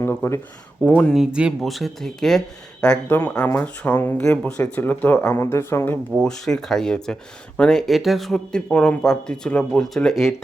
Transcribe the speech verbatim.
করি। ও নিজে বসে থেকে একদম আমার সঙ্গে বসেছিল, তো আমাদের সঙ্গে বসে খাইয়েছে। মানে এটা সত্যি পরম প্রাপ্তি ছিল। বলছিল এটা